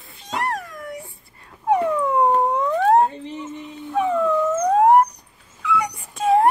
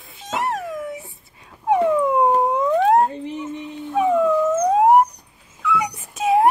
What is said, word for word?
confused. Oh, baby.